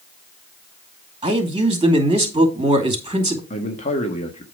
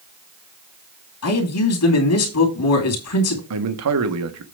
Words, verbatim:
I have used them in this book more as principles. I'm entirely at your